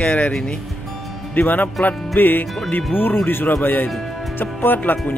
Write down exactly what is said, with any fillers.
R R ini, dimana plat B kok diburu di Surabaya itu. Cepet lakunya.